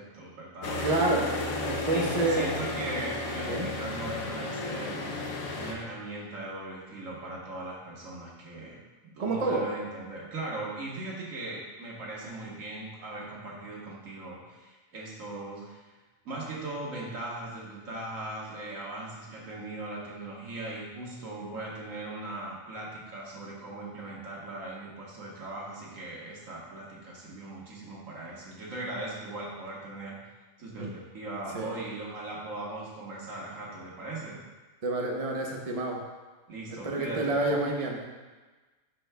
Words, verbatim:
Claro, entonces siento que el digital no deja de ser una herramienta de doble filo para todas las personas que como uno debe de todo. entender. Claro, y fíjate que me parece muy bien haber compartido contigo estos, más que todo, ventajas, desventajas, eh, avances que ha tenido la tecnología y justo voy a tener una plática sobre cómo implementarla en mi puesto de trabajo, así que esta plática sirvió muchísimo para eso. Yo te agradezco igual poder tener tus perspectivas Sí, hoy y ojalá podamos conversar al rato, ¿te parece? te pare- me parece estimado. Listo, Espero que te la cuídate. vaya muy bien.